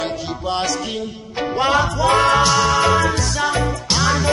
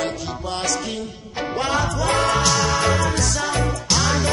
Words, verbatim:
Keep asking what was